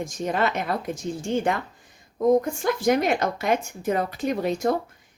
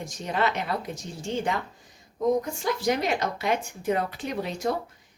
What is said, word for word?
كتجي رائعه وكتجي لذيذه وكتصلح في جميع الاوقات، ديروها وقت اللي بغيتو.